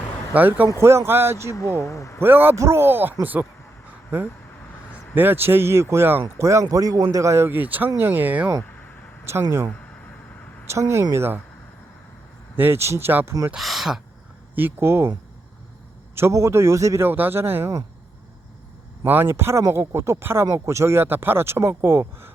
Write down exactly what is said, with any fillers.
나 이렇게 하면 고향 가야지 뭐. 고향 앞으로 하면서. 에? 내가 제이의 고향, 고향 버리고 온 데가 여기 창녕이에요. 창녕. 창녕입니다. 내 진짜 아픔을 다 잊고, 저보고도 요셉이라고도 하잖아요. 많이 팔아먹었고 또 팔아먹고 저기 갖다 팔아 쳐먹고